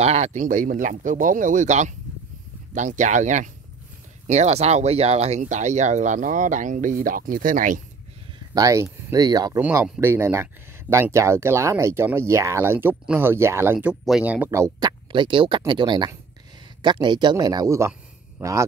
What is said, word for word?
À, chuẩn bị mình làm cơ bốn nha quý con, đang chờ nha. Nghĩa là sao? Bây giờ là hiện tại giờ là nó đang đi đọt như thế này. Đây, nó đi đọt đúng không? Đi này nè. Đang chờ cái lá này cho nó già lên chút, nó hơi già lên chút, quay ngang bắt đầu cắt, lấy kéo cắt ngay chỗ này nè. Cắt ngay chớn này nè quý con. Đó,